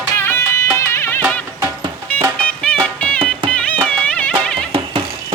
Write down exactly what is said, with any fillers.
(no speech)